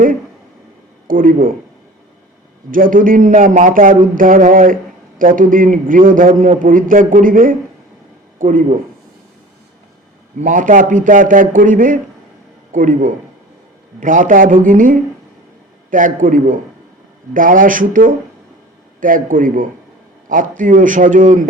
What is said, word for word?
করিব। যতদিন না মাতার উদ্ধার হয় ততদিন গৃহধর্ম পরিত্যাগ করিবে করিব। মাতা পিতা ত্যাগ করিবে করিব। ভ্রাতা ভগিনী ত্যাগ করিব। দারা সুতো ত্যাগ করিব। আত্মীয় স্বজন